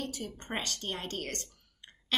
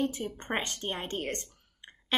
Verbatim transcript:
to push the ideas.